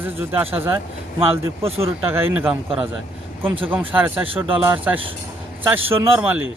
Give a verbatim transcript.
যদি আসা যায় মাল দিয়ে প্রচুর টাকা ইনকাম করা যায়, কমসে কম সাড়ে চারশো ডলার চারশো চারশো নর্মালি